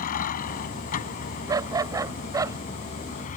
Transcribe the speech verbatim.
(no speech)